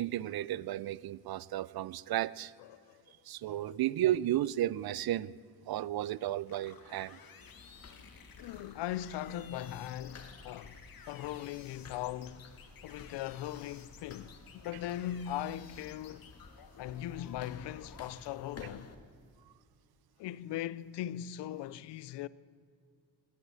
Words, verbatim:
intimidated by making pasta from scratch. So, did you use a machine or was it all by hand? Mm, I started by hand, uh, rolling it out with a rolling pin. But then I caved and used my friend's pasta roller. It made things so much easier.